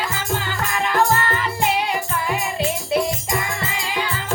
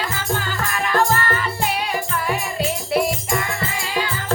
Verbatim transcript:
हमारा वाले बरदे का